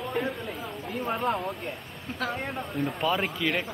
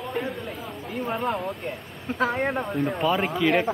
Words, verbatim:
இந்த பாறைக்கு